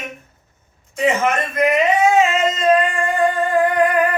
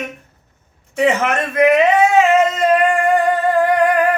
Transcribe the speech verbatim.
ਤੇ ਹਰ ਵੇਲੇ